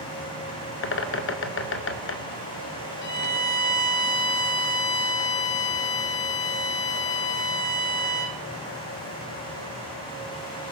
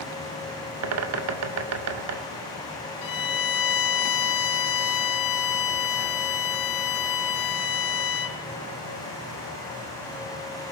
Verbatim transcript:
(no speech)